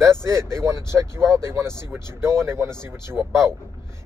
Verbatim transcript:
That's it. They want to check you out. They want to see what you're doing. They want to see what you're about.